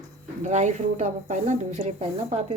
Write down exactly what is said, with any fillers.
dry fruit ਆਪਾਂ ਪਹਿਲਾਂ ਦੂਸਰੇ ਪਹਿਲਾਂ ਪਾਤੇ